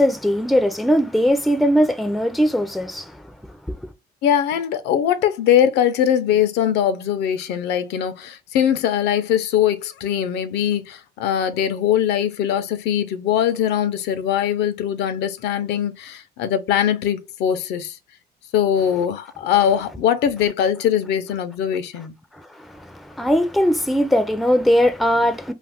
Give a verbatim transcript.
as dangerous. You know, they see them as energy sources. Yeah, and what if their culture is based on the observation? Like, you know, since uh, life is so extreme, maybe uh, their whole life philosophy revolves around the survival through the understanding uh, the planetary forces. So, uh, what if their culture is based on observation? I can see that, you know, their art,